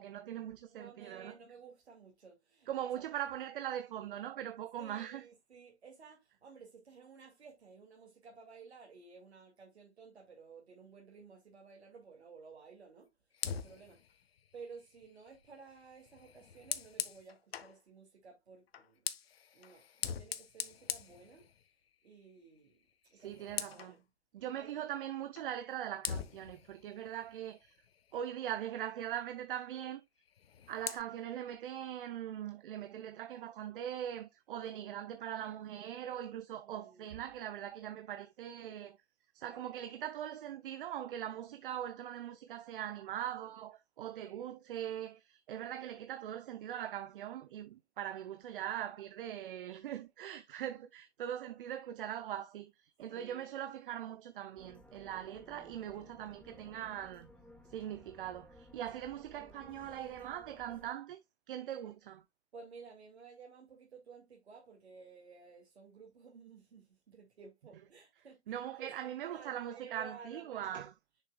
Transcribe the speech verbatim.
Que no tiene mucho sentido, no me, ¿no? No me gusta mucho. Como mucho para ponértela de fondo, ¿no? Pero poco sí, más. Sí, sí. Esa, hombre, si estás en una fiesta y es una música para bailar y es una canción tonta, pero tiene un buen ritmo así para bailarlo, pues no, lo bailo, ¿no? No hay problema. Pero si no es para esas ocasiones, no me pongo ya a escuchar así música porque... No, tiene que ser música buena y... Sí, tienes razón. Yo me fijo también mucho en la letra de las canciones, porque es verdad que hoy día, desgraciadamente también, a las canciones le meten le meten letras que es bastante o denigrante para la mujer o incluso obscena, que la verdad que ya me parece... O sea, como que le quita todo el sentido, aunque la música o el tono de música sea animado o te guste... Es verdad que le quita todo el sentido a la canción y para mi gusto ya pierde todo sentido escuchar algo así. Entonces yo me suelo fijar mucho también en la letra y me gusta también que tengan significado. Y así de música española y demás, de cantantes, ¿quién te gusta? Pues mira, a mí me va a llamar un poquito tu anticuá porque son grupos de tiempo. No, mujer, a mí me gusta la música antigua.